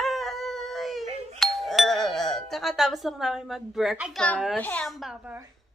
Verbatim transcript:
Hi! Uh, kakatapos lang namin mag-breakfast. I got hamburger.